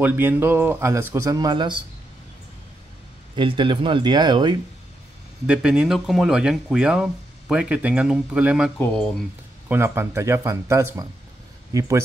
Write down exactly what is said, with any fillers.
volviendo a las cosas malas, el teléfono al día de hoy, dependiendo cómo lo hayan cuidado, puede que tengan un problema con, con la pantalla fantasma. Y pues